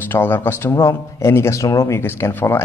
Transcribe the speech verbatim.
install our custom ROM, any custom ROM you guys can follow.